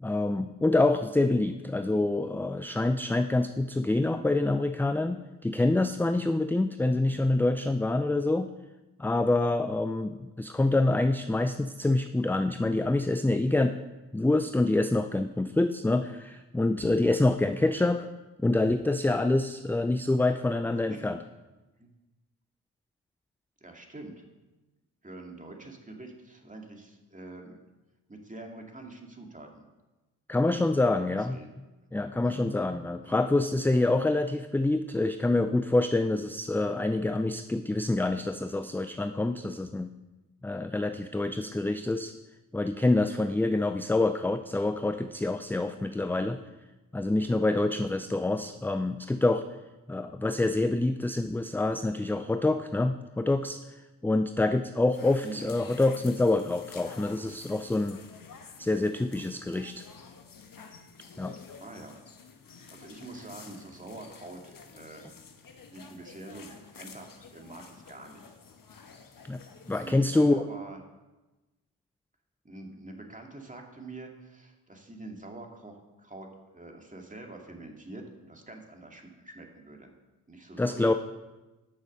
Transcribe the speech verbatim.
Ähm, und auch sehr beliebt. Also äh, scheint, scheint ganz gut zu gehen, auch bei den Amerikanern. Die kennen das zwar nicht unbedingt, wenn sie nicht schon in Deutschland waren oder so, aber ähm, es kommt dann eigentlich meistens ziemlich gut an. Ich meine, die Amis essen ja eh gern Wurst und die essen auch gern Pommes frites, ne? Und äh, die essen auch gern Ketchup und da liegt das ja alles äh, nicht so weit voneinander entfernt. Ja, stimmt. Für ein deutsches Gericht ist es eigentlich ähm, mit sehr amerikanischen Zutaten Kann man schon sagen, ja. versehen. Ja, kann man schon sagen. Also Bratwurst ist ja hier auch relativ beliebt. Ich kann mir gut vorstellen, dass es äh, einige Amis gibt, die wissen gar nicht, dass das aus Deutschland kommt, dass das ein äh, relativ deutsches Gericht ist, weil die kennen das von hier, genau wie Sauerkraut. Sauerkraut gibt es hier auch sehr oft mittlerweile. Also nicht nur bei deutschen Restaurants. Ähm, es gibt auch, äh, was ja sehr beliebt ist in den U S A, ist natürlich auch Hotdog, ne? Hotdogs. Und da gibt es auch oft äh, Hotdogs mit Sauerkraut drauf. Ne? Das ist auch so ein sehr, sehr typisches Gericht. Ja. Ah ja. Also ich muss sagen, so Sauerkraut, äh, wie ich ihn bisher so einfach äh, mag ich gar nicht. Ja. Aber kennst du, Aber n- eine Bekannte sagte mir, dass sie den Sauerkraut, äh, dass er selber fermentiert und das ganz anders schm- schmecken würde. Nicht so das sauer. glaub,